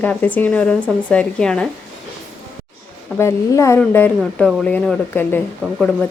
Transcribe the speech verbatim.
കാർത്തിച്ച് ഇങ്ങനെ ഓരോന്ന് സംസാരിക്കുകയാണ്. അപ്പോൾ എല്ലാവരും ഉണ്ടായിരുന്നു കേട്ടോ ഗുളികന് കൊടുക്കല്ലേ. അപ്പം കുടുംബ